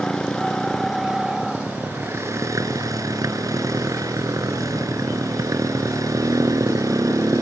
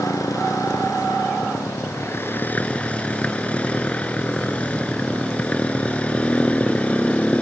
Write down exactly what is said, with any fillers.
(no speech)